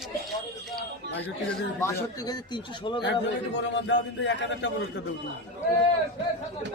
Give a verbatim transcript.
বাষট্টি কেজি তিনশো ষোলো গ্রাম।